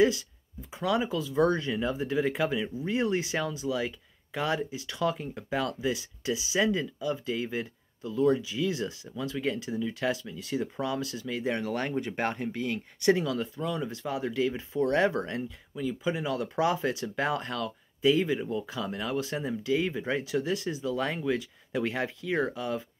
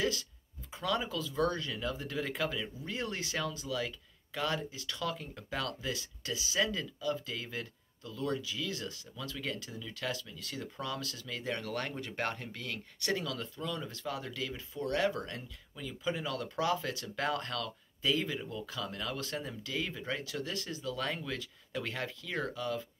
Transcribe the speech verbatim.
This Chronicles version of the Davidic covenant really sounds like God is talking about this descendant of David, the Lord Jesus. Once we get into the New Testament, you see the promises made there in the language about him being sitting on the throne of his father David forever. And when you put in all the prophets about how David will come, and I will send them David, right? So this is the language that we have here of